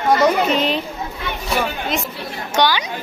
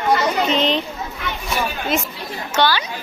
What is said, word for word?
Okay. With corn.